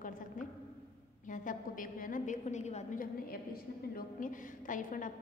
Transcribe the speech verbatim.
कर सकते हैं। यहाँ से आपको बेक हो जाना। बेक होने के बाद में जब हमने एप्लीकेशन अपने लॉक किए तो आई फंड आप